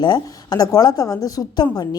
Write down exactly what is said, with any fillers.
அந்த குளத்தை வந்து சுத்தம் பண்ணி